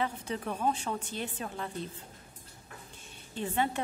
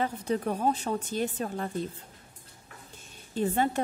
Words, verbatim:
de grands chantiers sur la rive. Ils